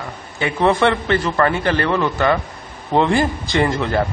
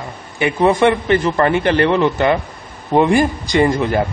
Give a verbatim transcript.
Aquifer पे जो पानी का लेवल होता वो भी चेंज हो जाता।